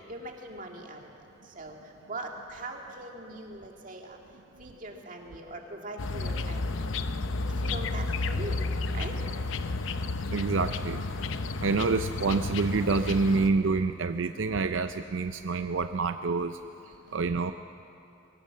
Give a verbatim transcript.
you're making money out of it. So what, how can you, let's say, uh, feed your family or provide for your family if you don't have a career, right? Exactly. I know responsibility doesn't mean doing everything. I guess it means knowing what matters, uh, you know,